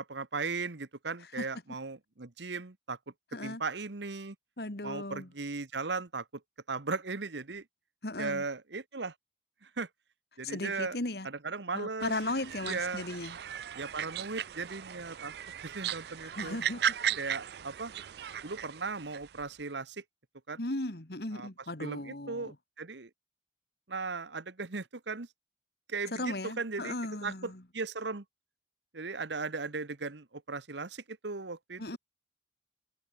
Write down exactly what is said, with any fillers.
ngapa-ngapain gitu kan, kayak mau nge-gym takut Heeh. ketimpa ini, mau Waduh. pergi jalan takut ketabrak ini, jadi Heeh. ya itulah. Sedikit Jadinya ini ya, kadang-kadang eee, males paranoid ya, Mas, iya, jadinya? ya paranoid jadinya, takut jadi nonton itu. Kayak apa, dulu pernah mau operasi lasik gitu kan, Mmm, mhm eee, mhm. pas film itu, Waduh. jadi nah adegannya itu kan kayak Serem begitu ya? kan, jadi kita takut Heeh. iya serem. Jadi ada ada ada adegan operasi lasik itu waktu itu. Mhm.